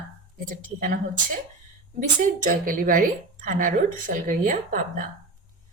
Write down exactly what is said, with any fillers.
যেটার ঠিকানা হচ্ছে বিসিক জয়কালী বাড়ি, থানা রোড, শালগাড়িয়া, পাবনা।